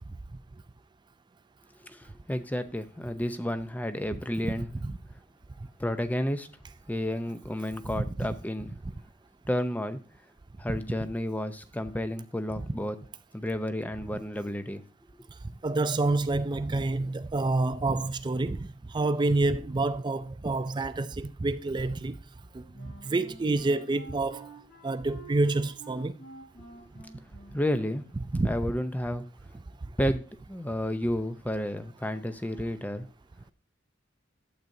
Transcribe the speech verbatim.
Exactly. Uh, this one had a brilliant protagonist, a young woman caught up in turmoil. Her journey was compelling, full of both bravery and vulnerability. Uh, that sounds like my kind uh, of story. Have been a bit of uh, fantasy quick lately, which is a bit of uh, the future for me. Really, I wouldn't have pegged uh, you for a fantasy reader.